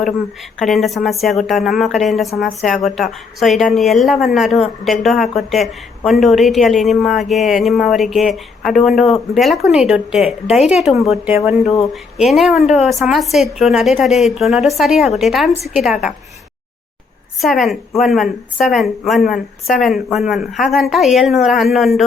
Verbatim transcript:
ಅವ್ರ ಕಡೆಯಿಂದ ಸಮಸ್ಯೆ ಆಗುತ್ತಾ, ನಮ್ಮ ಕಡೆಯಿಂದ ಸಮಸ್ಯೆ ಆಗುತ್ತಾ. ಸೊ ಇದನ್ನು ಎಲ್ಲವನ್ನೂ ತೆಗೆದು ಹಾಕುತ್ತೆ. ಒಂದು ರೀತಿಯಲ್ಲಿ ನಿಮಗೆ ನಿಮ್ಮವರಿಗೆ ಅದು ಒಂದು ಬೆಳಕು ನೀಡುತ್ತೆ, ಧೈರ್ಯ ತುಂಬುತ್ತೆ. ಒಂದು ಏನೇ ಒಂದು ಸಮಸ್ಯೆ ಇದ್ರೂ ನಡೆ ತಡೆ ಇದ್ರೂ ಅದು ಸರಿಯಾಗುತ್ತೆ ಟೈಮ್ ಸಿಕ್ಕಿದಾಗ. Seven one one seven one one seven one one ಹಾಗಂತ ಏಳ್ನೂರ ಹನ್ನೊಂದು